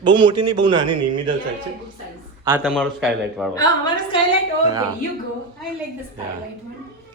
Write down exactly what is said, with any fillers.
બહુ મોટી નહીં બહુ નાની નહીં મિડલ સાઈઝ છે. આ તમારો સ્કાયલાઇટ વાળો. આ અમારો સ્કાયલાઇટ. Okay you go. I like the સ્કાયલાઇટ one.